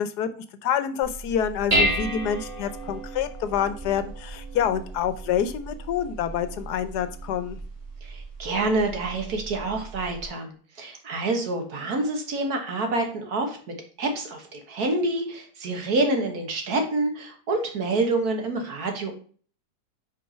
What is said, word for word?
Das würde mich total interessieren, also wie die Menschen jetzt konkret gewarnt werden, ja, und auch welche Methoden dabei zum Einsatz kommen. Gerne, da helfe ich dir auch weiter. Also, Warnsysteme arbeiten oft mit Apps auf dem Handy, Sirenen in den Städten und Meldungen im Radio.